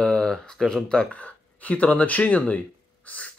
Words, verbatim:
скажем так, хитро начиненный, с